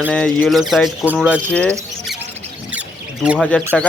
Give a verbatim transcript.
এখানে yellow side কোনুর আছে দু হাজার টাকা।